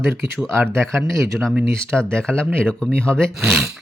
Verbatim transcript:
আমাদের কিছু আর দেখার নেই, এই জন্য আমি নিচটা দেখালাম না, এরকমই হবে।